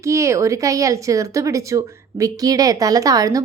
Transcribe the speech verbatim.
വിക്കിയെ ഒരു കൈയാൽ ചേർത്തു പിടിച്ചു. വിക്കിയുടെ തല താഴ്ന്നു